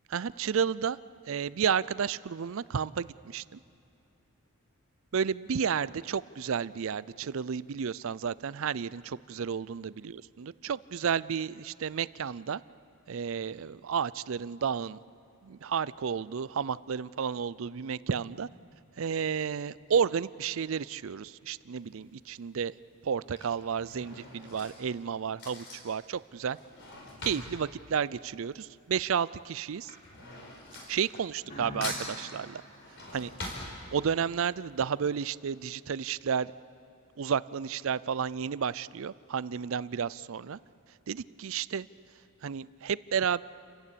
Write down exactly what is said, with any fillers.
Aha, Çıralı'da e, bir arkadaş grubumla kampa gitmiştim. Böyle bir yerde, çok güzel bir yerde, Çıralı'yı biliyorsan zaten her yerin çok güzel olduğunu da biliyorsundur. Çok güzel bir işte mekanda, e, ağaçların, dağın harika olduğu, hamakların falan olduğu bir mekanda e, organik bir şeyler içiyoruz. İşte ne bileyim, içinde portakal var, zencefil var, elma var, havuç var. Çok güzel, keyifli vakitler geçiriyoruz. beş altı kişiyiz. Şeyi konuştuk abi arkadaşlarla. Hani o dönemlerde de daha böyle işte dijital işler, uzaktan işler falan yeni başlıyor. Pandemiden biraz sonra. Dedik ki işte hani hep beraber